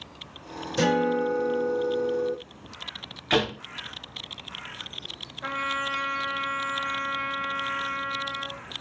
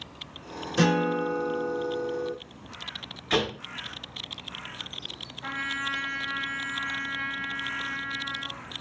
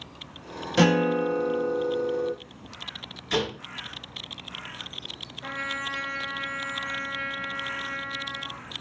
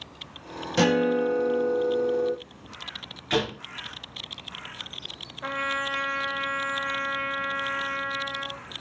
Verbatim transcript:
(no speech)